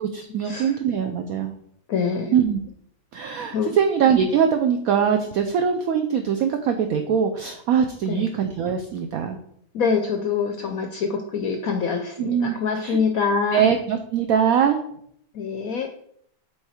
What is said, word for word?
그 중요한 포인트네요. 맞아요. 네. 음. 그 선생님이랑 얘기하다 보니까 진짜 새로운 포인트도 생각하게 되고 아 진짜 네. 유익한 대화였습니다. 네. 저도 정말 즐겁고 유익한 대화였습니다. 음. 고맙습니다. 네 고맙습니다. 네.